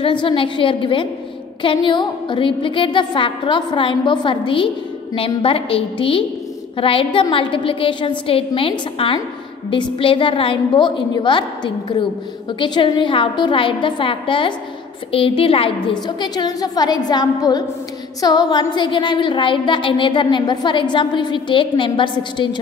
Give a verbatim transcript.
So next we are given, can you replicate the factor of rainbow for the number eighty? Write the multiplication statements and display the rainbow in your think group. Okay children, we have to write the factors of eighty like this. Okay children, so for example, so once again I will write the another number. For example, if we take number sixteen.